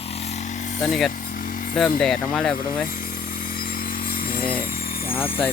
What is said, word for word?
ตอนนี้ก็เริ่มแดดออกมาแล้วทุกคนนี่จะเอาใส่